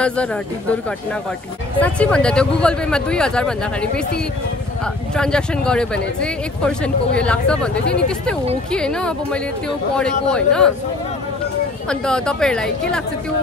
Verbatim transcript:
जराटी दुर्घटना घट्यो। साँच्चै भन्दा त्यो गुगल पेमा दुई हजार भन्दाखेरि बेसी ट्रान्ज्याक्सन गऱ्यो भने चाहिँ एक पर्सेन्टको उयो लाग्छ भन्दै थियो नि, त्यस्तै हो कि होइन? अब मैले त्यो पढेको होइन। अन्त तपाईँहरूलाई के लाग्छ त्यो